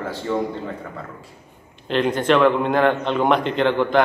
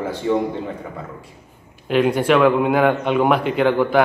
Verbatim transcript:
población de nuestra parroquia. El licenciado, para culminar, ¿algo más que quiera acotar